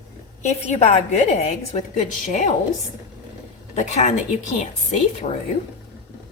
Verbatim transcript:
If you buy good eggs with good shells, the kind that you can't see through,